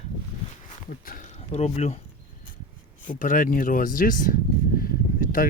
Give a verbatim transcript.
От роблю попередній розріз. І так